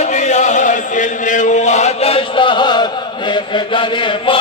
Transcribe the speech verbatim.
Sille u ateşler ne kadar